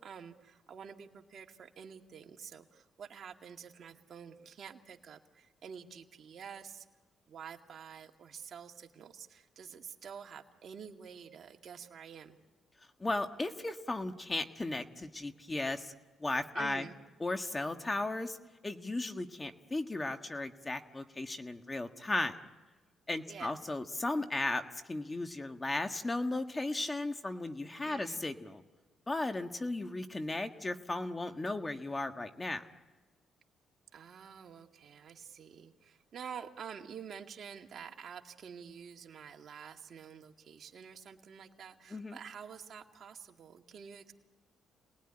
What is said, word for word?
Um, I want to be prepared for anything. So what happens if my phone can't pick up any G P S, Wi-Fi, or cell signals? Does it still have any way to guess where I am? Well, if your phone can't connect to G P S, Wi Fi, Mm-hmm. or cell towers, it usually can't figure out your exact location in real time. And s- Yeah. also, some apps can use your last known location from when you had a Mm. signal. But until you reconnect, your phone won't know where you are right now. Oh, okay, I see. Now, um, you mentioned that apps can use my last known location or something like that, but Mhm. how is that possible? Can you